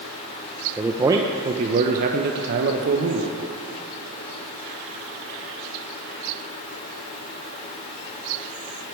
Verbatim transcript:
Every point, what the word is happening at the time of the full moon.